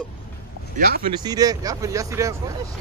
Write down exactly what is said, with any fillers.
Y'all finna see that? Y'all finna, y'all see that?